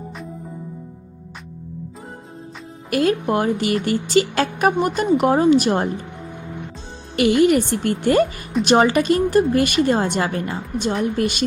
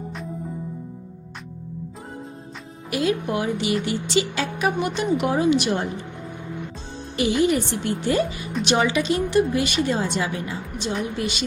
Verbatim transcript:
এরপর দিয়ে দিচ্ছি এক কাপ মতন গরম জল। এই রেসিপিতে জলটা কিন্তু বেশি দেওয়া যাবে না, জল বেশি